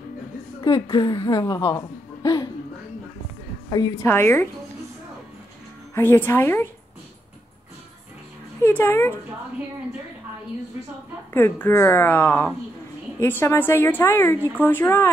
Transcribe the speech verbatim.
Good girl. Are you tired? Are you tired? Are you tired? Good girl. Each time I say you're tired, you close your eyes.